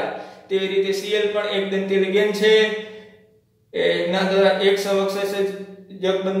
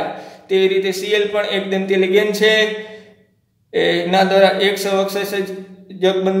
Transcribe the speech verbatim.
તેવી રીતે Cl પણ એક દંતી લિગેન્ડ છે. એના દ્વારા એક સહઅવક્ષય જગ